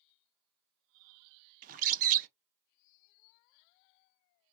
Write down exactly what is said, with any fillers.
(no speech)